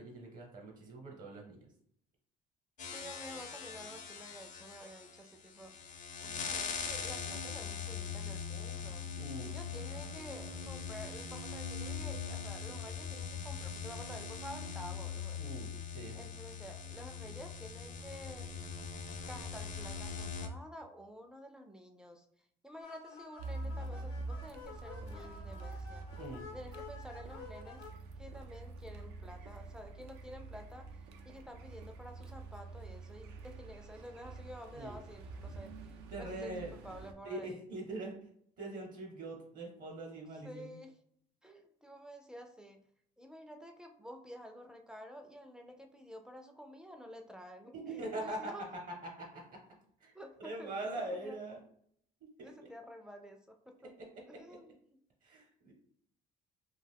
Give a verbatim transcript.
A ella le queda gastar muchísimo por todos los niños. Sí, a mi mamá también algo así me había dicho, me había dicho así tipo, la plata también se quita en el mundo. Ellos tienen que comprar, el papá también tiene que, o sea, los reyes tienen que comprar, porque el papá también fue fabricado, ¿no? Sí. Entonces, los reyes tienen que gastar plata con cada uno de los niños. Imagínate si un nene también, vos tenés que ser humilde, bestia. Mm. Tenés que pensar en los nenes que también quieren plata, o sea, que no tienen plata y que están pidiendo para sus zapatos y eso, y les tiene que ser, ¿entendés? Así que mi mamá me daba así, no sé, te así re, se culpable por ahí. Literal, te hacía un trip guilt de fondo así, malísimo. Sí, tipo me decía así, imagínate que vos pidas algo re caro y al nene que pidió para su comida no le traen. Re mala era. Yo sentía re mal eso.